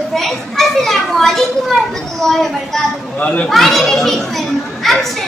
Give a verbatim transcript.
Friends, Assalamu alaikum warahmatullahi wabarakatuh. My name is Sheikh. I'm